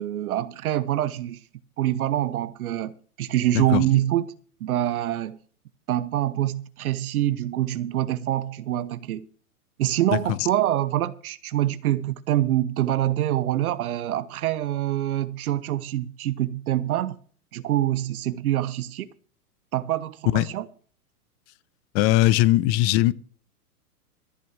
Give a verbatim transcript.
Heu, après voilà, je je suis polyvalent donc heu, puisque je joue au D'accord. mini-foot, bah, tu as pas un poste précis, du coup tu dois défendre, tu dois attaquer. Et sinon pour D'accord. toi, heu, voilà, tu tu m'as dit que que que tu aimes te balader au roller, heu, après, heu, tu as tu as aussi dit que tu aimes peindre, du coup c'est c'est plus artistique. Tu as pas d'autres Ouais. passions? Heu, j'aime j'ai j'aime